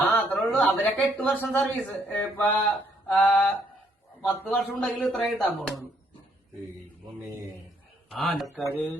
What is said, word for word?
ആ അത്രേ ഉള്ളൂ. അവരൊക്കെ എട്ട് വർഷം സർവീസ്, ഇപ്പൊ പത്ത് വർഷം ഉണ്ടെങ്കിൽ ഇത്രയും കിട്ടാൻ പോകുള്ളൂ. ആ ആൾക്കാര്